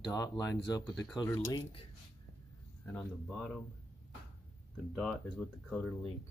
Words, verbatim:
dot lines up with the color link, and on the bottom the dot is with the color link.